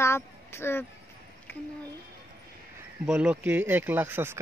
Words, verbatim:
आप बोलो कि एक लाख सब्सक्राइब